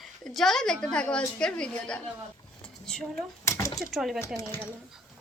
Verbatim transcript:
চলো দেখতে থাকো আজকের ভিডিওটা। চলো হচ্ছে ট্রলি ব্যাগটা নিয়ে গেল।